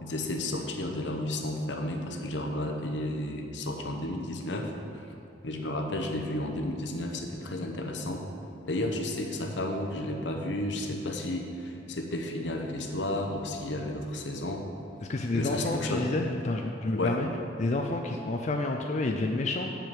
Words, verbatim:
J'essaie de sortir de là où ils sont fermés parce que j'ai il est sorti en deux mille dix-neuf. Mais je me rappelle, je l'ai vu en deux mille dix-neuf, c'était très intéressant. D'ailleurs, je sais que ça fait un moment que je ne l'ai pas vu, je ne sais pas si c'était fini avec l'histoire ou s'il y avait d'autres saisons. Est-ce que c'est des enfants que tu disais? Attends, je, je me ouais. permets. Des enfants qui sont enfermés entre eux et ils deviennent méchants?